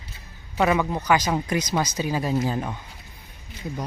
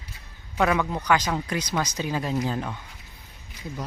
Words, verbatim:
Para magmukha siyang Christmas tree na ganyan, oh. Diba?